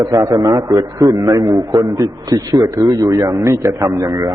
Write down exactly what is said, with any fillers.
ศาสนาเกิดขึ้นในหมู่คนที่ที่เชื่อถืออยู่อย่างนี้จะทำอย่างไร